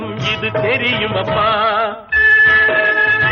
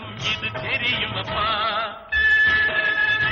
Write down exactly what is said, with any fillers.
இது தெரியுமப்பா.